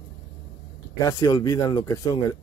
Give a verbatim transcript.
casi olvidan lo que son el